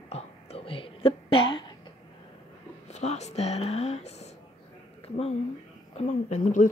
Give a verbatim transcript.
All the way to the back. Floss that ass. Come on. Come on. And the blue